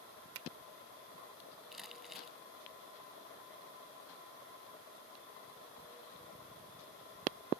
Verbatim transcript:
(no speech)